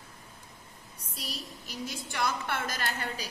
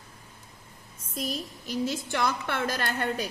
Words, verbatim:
See, in this chalk powder I have taken